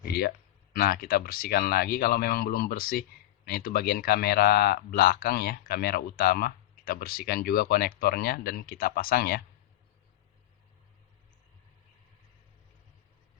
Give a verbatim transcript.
Iya. Nah, kita bersihkan lagi kalau memang belum bersih. Nah, itu bagian kamera belakang ya, kamera utama. Kita bersihkan juga konektornya dan kita pasang ya.